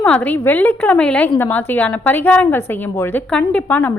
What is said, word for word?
மாதிரி வெள்ளிக்கிழமையில இந்த மாதிரியான பரிகாரங்கள் செய்யும் பொழுது கண்டிப்பா நம்ம